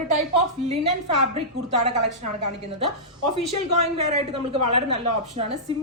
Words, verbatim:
Type of linen fabric കുർത്തയുടെ collection ആണ് കാണിക്കുന്നത്. Official going wear ആയിട്ട് നമുക്ക് വളരെ നല്ല ഓപ്ഷൻ ആണ്.